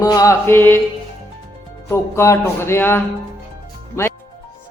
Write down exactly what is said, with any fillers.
ਆ ਕੇ ਟੋਕਾ ਟੁਕਦਿਆਂ